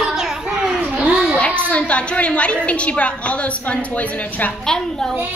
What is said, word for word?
Ooh, excellent thought. Jordan, why do you think she brought all those fun toys in her truck? I don't know.